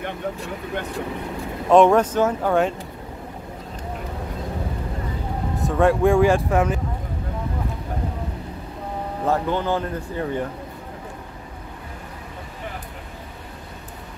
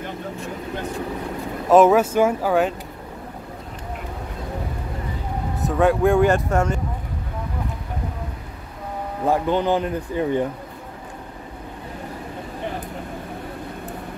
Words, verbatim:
Oh, restaurant? Alright. So right where we at, family? A lot going on in this area.